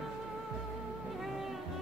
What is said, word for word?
(no speech)